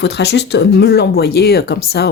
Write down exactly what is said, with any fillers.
faudra juste me l'envoyer comme ça.